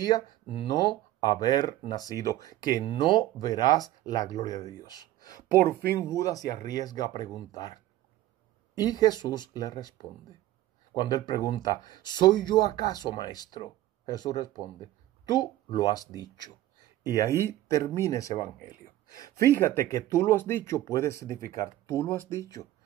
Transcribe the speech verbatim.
no haber nacido, que no verás la gloria de Dios. Por fin Judas se arriesga a preguntar. Y Jesús le responde. Cuando él pregunta, ¿soy yo acaso, maestro? Jesús responde, tú lo has dicho. Y ahí termina ese evangelio. Fíjate que tú lo has dicho puede significar, tú lo has dicho.